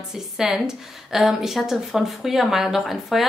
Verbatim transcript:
Cent. Ähm, ich hatte von früher mal noch ein Feuer